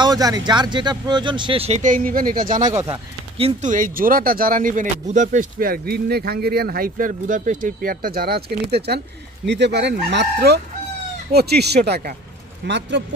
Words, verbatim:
তাও জানি যার যেটা প্রয়োজন সে সেটাই নেবেন, এটা জানা কথা। কিন্তু এই জোড়াটা যারা নেবেন, এই বুদাপেস্ট পেয়ার গ্রিন নেক হাঙ্গেরিয়ান হাই ফ্লায়ার বুদাপেস্ট, এই পেয়ারটা যারা আজকে নিতে চান নিতে পারেন মাত্র পঁচিশশো টাকা, মাত্র